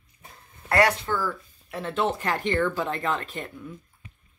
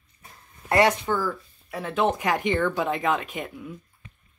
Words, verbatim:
I asked for an adult cat here, but I got a kitten.